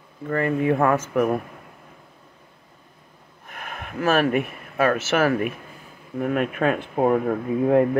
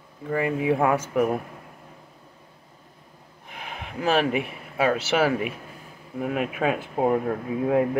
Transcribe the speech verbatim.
Grandview Hospital. Monday, or Sunday, and then they transported her to U A B.